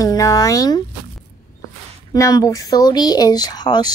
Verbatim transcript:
nine. Number thirty is house